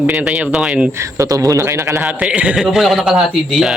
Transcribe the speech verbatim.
Binenta niya ito ngayon, tutubo na kayo na kalahati. Tutubo na ako ng kalahati, di. Uh,